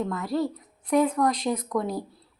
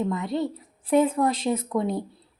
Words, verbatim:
మరి face wash చేసుకొని